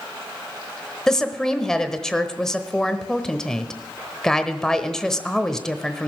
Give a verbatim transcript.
The supreme head of the church was a foreign potentate, guided by interests always different from